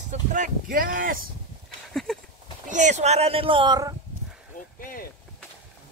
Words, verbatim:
Setrek, guys. Piye suarane lor? Oke.